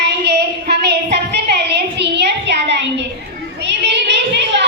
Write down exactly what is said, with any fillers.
आएंगे हमें सबसे पहले सीनियर्स याद आएंगे। We will miss you all.